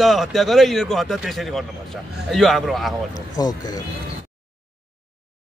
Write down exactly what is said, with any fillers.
हत्या गरेर यिनीहरूको हत्या त्यसरी गर्नुपर्छ यो हाम्रो आह्वान हो। ओके।